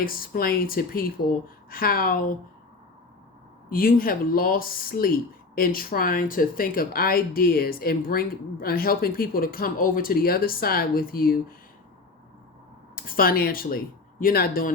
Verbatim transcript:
explain to people how you have lost sleep in trying to think of ideas and bring uh, helping people to come over to the other side with you financially. You're not doing